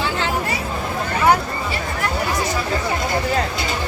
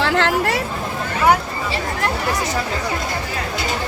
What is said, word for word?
one hundred.